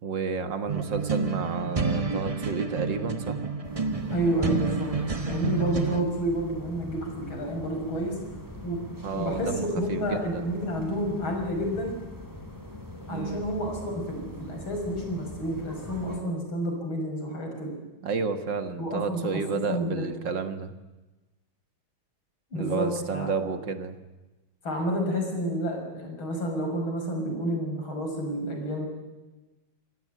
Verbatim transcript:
وعمل مسلسل مع طه دسوقي تقريبا، صح؟ ايوه ايوه بالظبط. يعني برضه طه دسوقي برضه مهم جدا في الكلام، برضه كويس. اه وبحس دمه خفيف جدا. الكوميديا عندهم عاليه جدا، علشان هم اصلا في, في الاساس مش ممثلين، في الاساس هم اصلا ستاند اب كوميديانز وحاجات كده. ايوه فعلا، هو طه اصلا دسوقي بدأ تخصصهم ده. بالكلام ده اللي هو بالظبط. الستاند اب وكده. فعامة تحس ان لا، انت مثلا لو كنا مثلا بنقول ان خلاص الاجيال